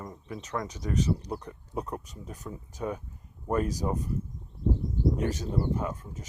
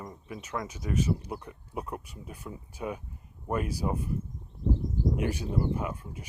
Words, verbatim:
I've been trying to do some look at look up some different uh, ways of using them apart from just